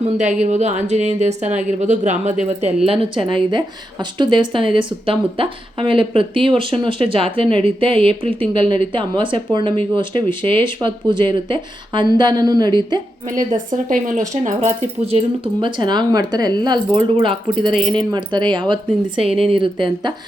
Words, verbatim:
ಮುಂದೆ ಆಗಿರ್ಬೋದು, ಆಂಜನೇಯ ದೇವಸ್ಥಾನ ಆಗಿರ್ಬೋದು, ಗ್ರಾಮ ದೇವತೆ ಎಲ್ಲನೂ ಚೆನ್ನಾಗಿದೆ. ಅಷ್ಟು ದೇವಸ್ಥಾನ ಇದೆ ಸುತ್ತಮುತ್ತ. ಆಮೇಲೆ ಪ್ರತಿ ವರ್ಷವೂ ಅಷ್ಟೇ ಜಾತ್ರೆ ನಡೆಯುತ್ತೆ, ಏಪ್ರಿಲ್ ತಿಂಗಳಲ್ಲಿ ನಡೆಯುತ್ತೆ. ಅಮಾವಾಸ್ಯೆ ಪೌರ್ಣಮಿಗೂ ಅಷ್ಟೇ ವಿಶೇಷವಾದ ಪೂಜೆ ಇರುತ್ತೆ, ಅನ್ನದಾನನೂ ನಡೆಯುತ್ತೆ. ಆಮೇಲೆ ದಸರಾ ಟೈಮಲ್ಲೂ ಅಷ್ಟೇ ನವರಾತ್ರಿ ಪೂಜೆನೂ ತುಂಬ ಚೆನ್ನಾಗಿ ಮಾಡ್ತಾರೆ. ಎಲ್ಲ ಅಲ್ಲಿ ಬೋರ್ಡ್ಗಳು ಹಾಕ್ಬಿಟ್ಟಿದ್ದಾರೆ, ಏನೇನು ಮಾಡ್ತಾರೆ, ಯಾವತ್ತಿನ ದಿವಸ ಏನೇನಿರುತ್ತೆ ಅಂತ.